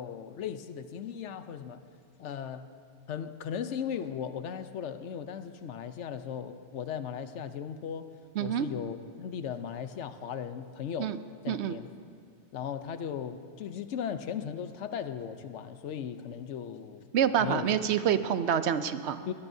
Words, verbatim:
有类似的经历啊，或者什么，呃，很可能是因为我我刚才说了，因为我当时去马来西亚的时候，我在马来西亚吉隆坡，我是有当地的马来西亚华人朋友在里面，然后他就就基本上全程都是他带着我去玩，所以可能就没有办法，没有机会碰到这样的情况。